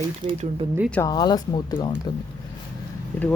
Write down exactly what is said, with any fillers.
Light weight ఉంటుంది, చాలా స్మూత్గా ఉంటుంది.